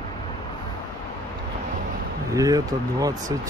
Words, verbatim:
И это двадцать